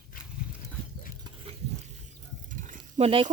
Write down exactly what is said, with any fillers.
บนได้